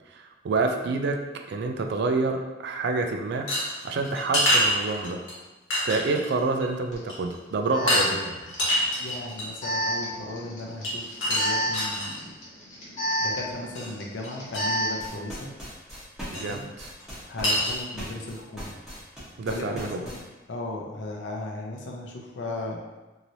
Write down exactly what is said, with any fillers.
وبقى في ايدك ان انت تغير حاجة ما عشان تحسن النظام ده. فايه القرارات اللي انت ممكن تاخدها ده برغم يعني مثلا اول قرار ان انا هشوف دكاتره مثلا من الجامعه فاهمين لغات كويسه جامد هيكون مدرس الحكومه ده فعلا اه مثلا هشوف